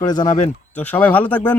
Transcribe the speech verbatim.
করে জানাবেন। তো সবাই ভালো থাকবেন।